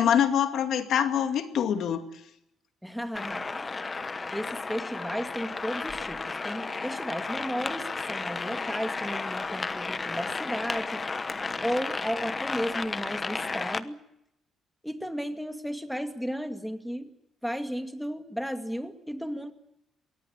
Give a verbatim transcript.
Semana eu vou aproveitar, vou ouvir tudo. Esses festivais têm de todos os tipos. Tem festivais menores, que são mais locais, que movimentam o público da cidade, ou até mesmo mais do estado. E também tem os festivais grandes, em que vai gente do Brasil e do mundo